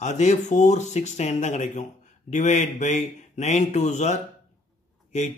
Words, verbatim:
அதே four six nine தான் கிடைக்கும். Divide by nine twos are eighteen.